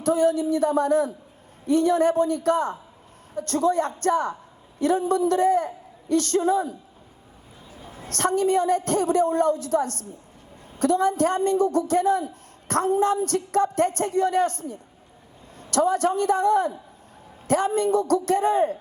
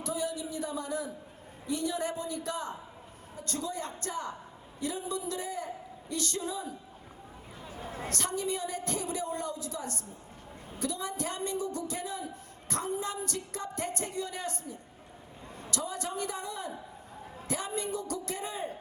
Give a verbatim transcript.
도연입니다마는 이 년 해보니까 주거 약자 이런 분들의 이슈는 상임위원회 테이블에 올라오지도 않습니다. 그동안 대한민국 국회는 강남 집값 대책위원회였습니다. 저와 정의당은 대한민국 국회를